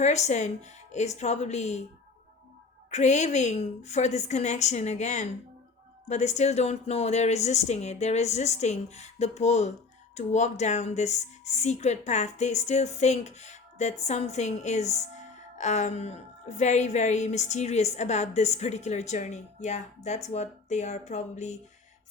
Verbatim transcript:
person is probably craving for this connection again, but they still don't know. They're resisting it. They're resisting the pull to walk down this secret path. They still think that something is um, very, very mysterious about this particular journey. Yeah, that's what they are probably